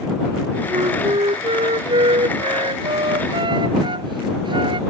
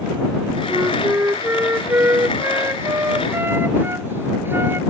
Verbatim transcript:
(no speech)